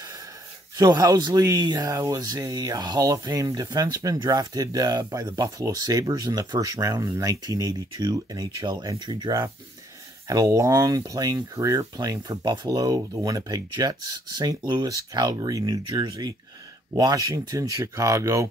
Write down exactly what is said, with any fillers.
So Housley uh, was a Hall of Fame defenseman drafted uh, by the Buffalo Sabres in the first round in the nineteen eighty-two N H L entry draft. Had a long playing career playing for Buffalo, the Winnipeg Jets, Saint Louis, Calgary, New Jersey, Washington, Chicago,